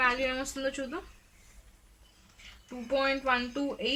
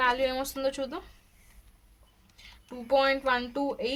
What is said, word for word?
Value ఏమొస్తుందో చూద్దాం. Two point one two eight